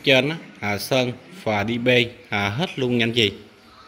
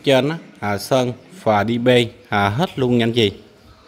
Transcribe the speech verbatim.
trên á, Hà Sơn và đê bê à, hết luôn nha anh chị.